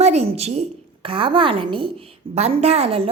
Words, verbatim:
విస్మరించి కావాలని బంధాలలో